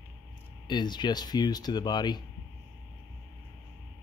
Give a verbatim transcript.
is just fused to the body.